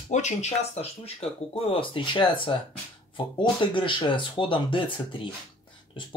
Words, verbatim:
Очень часто штучка Кукоева встречается в отыгрыше с ходом дэ цэ три.